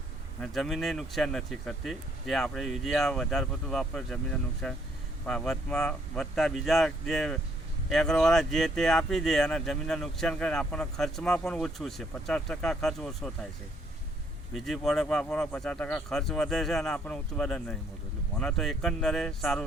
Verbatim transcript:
જમીનને નુકસાન નથી કરતી. જે આપણે યુરિયા વધારે પડતું વાપર જમીનને નુકસાન વધમાં વધતા બીજા જે એગ્રોવાળા જે તે આપી દે અને જમીનને નુકસાન કરીને આપણને ખર્ચમાં પણ ઓછું છે. પચાસ ટકા ખર્ચ ઓછો થાય છે. બીજી પ્રોડક્ટમાં આપણો પચાસ ટકા ખર્ચ વધે છે અને આપણને ઉત્પાદન નહીં મળતું. એટલે મને તો એકંદરે સારું